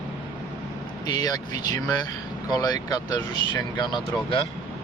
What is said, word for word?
I jak widzimy, kolejka też już sięga na drogę.